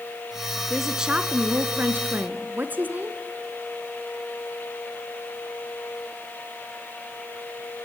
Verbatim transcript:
There's a chap in the old French play. What's his name?